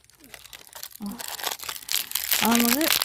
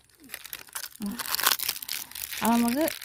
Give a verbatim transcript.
Anamızı